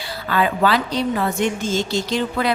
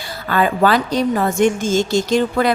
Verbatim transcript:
আর one M nozzle দিয়ে কেকের উপরে